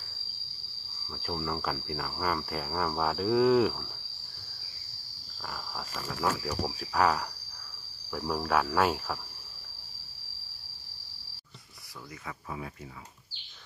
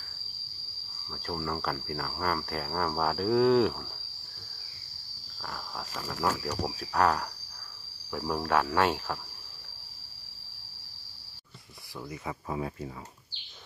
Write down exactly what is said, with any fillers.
มาชมน้ำกันพี่น้องงามแท้งามว่าเด้ออ่าสั่งกันเนาะเดี๋ยวผมสิพาไปเมืองด่านในครับสวัสดีครับพ่อแม่พี่น้อง